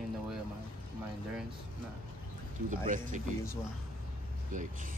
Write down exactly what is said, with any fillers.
in the way of my, my endurance. Nah. Do the breathtaking as well. Like